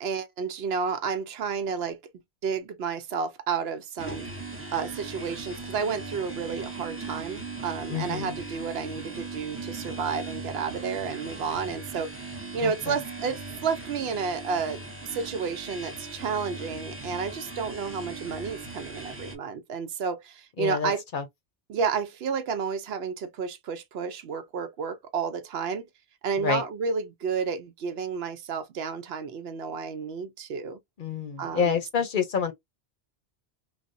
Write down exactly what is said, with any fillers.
And, you know, I'm trying to like dig myself out of some uh, situations because I went through a really hard time, um, and I had Mhm. to do what I needed to do to survive and get out of there and move on. And so, you know, it's Okay. less it's left me in a, a situation that's challenging, and I just don't know how much money is coming in every month. And so, you know, Yeah, I that's tough. yeah, I feel like I'm always having to push, push, push, work, work, work all the time. And I'm Right. not really good at giving myself downtime, even though I need to. Mm. Yeah, Um, especially someone